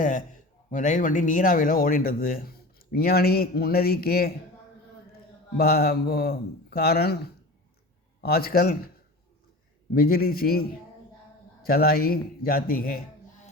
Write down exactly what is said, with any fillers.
ரயில் வண்டி நீராவியில் ஓடின்றது. விஞ்ஞானி முன்னதி கே பா कारण आजकल बिजली सी चलाई जाती है.